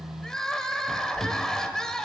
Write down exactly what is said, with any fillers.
(no speech)